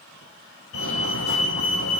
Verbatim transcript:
(no speech)